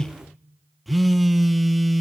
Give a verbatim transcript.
(no speech)